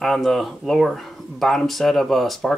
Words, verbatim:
on the lower bottom set of a spark